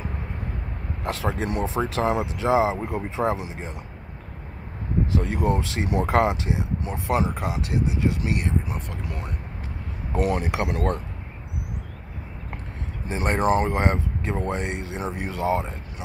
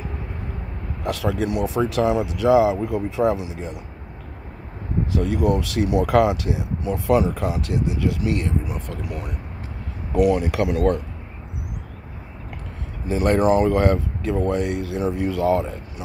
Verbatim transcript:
I start getting more free time at the job, we're going to be traveling together. So you're going to see more content, more funner content than just me every motherfucking morning, going and coming to work. And then later on, we're going to have giveaways, interviews, all that.